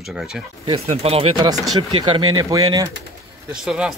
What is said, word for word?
Czekajcie. Jestem, panowie, teraz szybkie karmienie, pojenie. Jest czternasta.